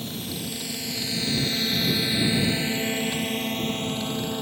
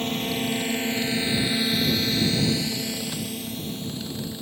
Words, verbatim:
(no speech)